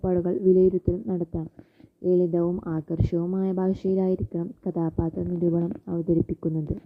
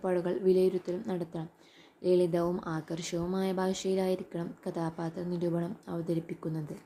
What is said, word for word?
കാഴ്ചപ്പാടുകൾ വിലയിരുത്തലും നടത്തണം. ലളിതവും ആകർഷകവുമായ ഭാഷയിലായിരിക്കണം കഥാപാത്ര നിരൂപണം അവതരിപ്പിക്കുന്നത്.